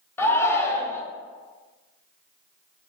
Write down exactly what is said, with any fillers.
(no speech)